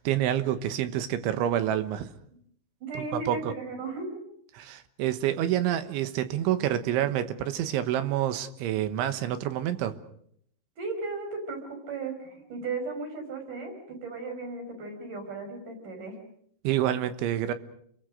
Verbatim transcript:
Tiene algo que sientes que te roba el alma, poco a Sí, yo poco. creo. Este, oye, Ana, este, tengo que retirarme. ¿Te parece si hablamos eh, más en otro momento? Sí, que no te preocupes. Y te deseo mucha suerte, ¿eh? Que te vaya bien en ese proyecto y ojalá sí te, te dé. Igualmente, gracias.